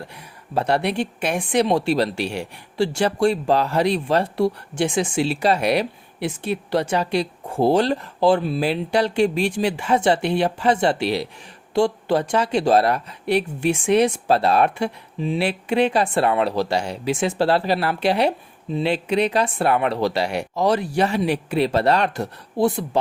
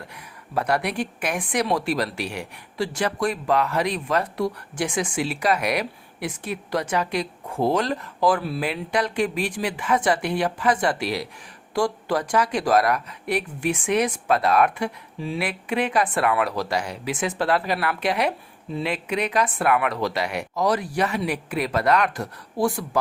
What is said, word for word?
बता दें कि कैसे मोती बनती है। तो जब कोई बाहरी वस्तु जैसे सिलिका है इसकी त्वचा के खोल और मेंटल के बीच में धंस जाती है या फंस जाती है तो त्वचा के द्वारा एक विशेष पदार्थ नेक्रे का श्रावण होता है। विशेष पदार्थ का नाम क्या है? नेक्रे का श्रावण होता है। और यह नेक्रे पदार्थ उस